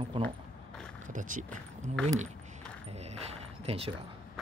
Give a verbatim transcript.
この形、この上に、えー、天守が